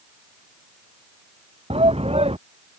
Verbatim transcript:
(no speech)